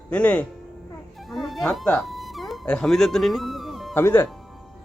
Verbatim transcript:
নে নে হাতটা হামিদের তো নিনি হামিদের